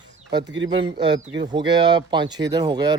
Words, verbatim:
ਤਕਰੀਬਨ ਹੋ ਗਿਆ ਪੰਜ ਛੇ ਦਿਨ ਹੋ ਗਿਆ